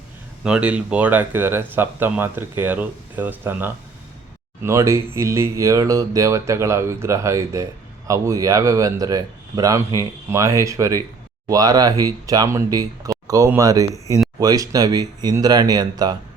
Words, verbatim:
ನೋಡಿ ಇಲ್ಲಿ ಬೋರ್ಡ್ ಹಾಕಿದ್ದಾರೆ, ಸಪ್ತ ಮಾತೃಕೆಯರು ದೇವಸ್ಥಾನ. ನೋಡಿ ಇಲ್ಲಿ ಏಳು ದೇವತೆಗಳ ವಿಗ್ರಹ ಇದೆ. ಅವು ಯಾವ್ಯಾವೆಂದರೆ ಬ್ರಾಹ್ಮಿ, ಮಾಹೇಶ್ವರಿ, ವಾರಾಹಿ, ಚಾಮುಂಡಿ, ಕೌಮಾರಿ, ವೈಷ್ಣವಿ, ಇಂದ್ರಾಣಿ ಅಂತ